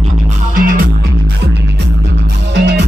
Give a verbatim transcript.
(no speech)